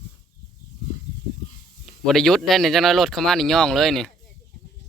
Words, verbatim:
บริยุทธ์ได้เนี่ยจังน้อยรถเข้ามานี่ย่องเลยนี่